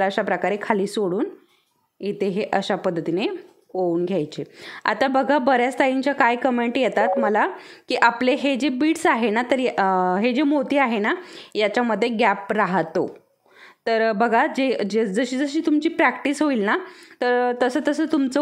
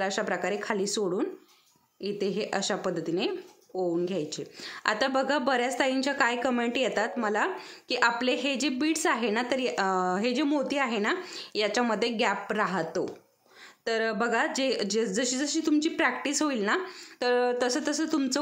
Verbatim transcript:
अशा प्रकारे खाली सोडून इथे हे अशा पद्धतीने ओवून घ्यायचे। आता बघा बऱ्याच ताईंच्या काय कमेंट येतात मला की आपले हे जे बीड्स आहे ना तर हे जे मोती आहे ना याच्यामध्ये गॅप राहतो। तर बघा जे जशी जशी तुमची प्रॅक्टिस होईल ना तर तसं तसं तुमचं